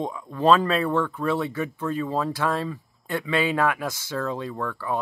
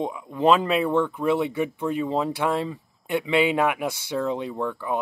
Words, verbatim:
one may work really good for you one time, it may not necessarily work all